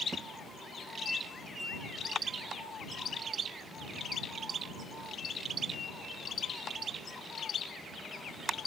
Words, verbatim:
(no speech)